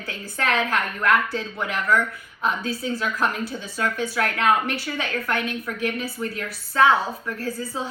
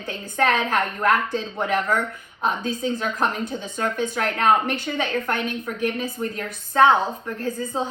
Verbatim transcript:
things said, how you acted, whatever. Um, these things are coming to the surface right now. Make sure that you're finding forgiveness with yourself, because this will